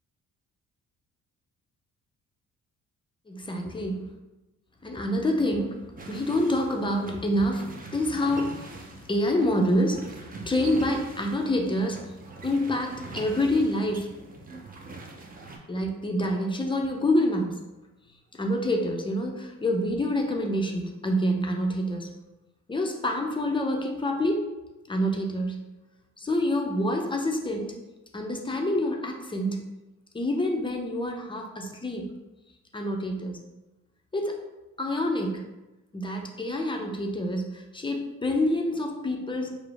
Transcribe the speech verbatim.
Exactly. And another thing we don't talk about enough is how A I models trained by annotators impact everyday life, like the directions on your Google Maps. Annotators, you know, your video recommendations, again, annotators. Your spam folder working properly, annotators. So, your voice assistant understanding your accent even when you are half asleep, annotators. It's ironic that A I annotators shape billions of people's